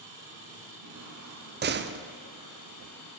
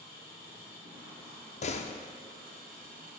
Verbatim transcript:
(no speech)